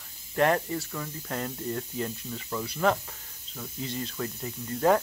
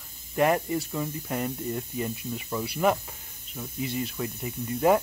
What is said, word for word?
That is going to depend if the engine is frozen up. So easiest way to take and do that